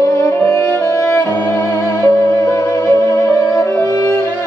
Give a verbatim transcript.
(no speech)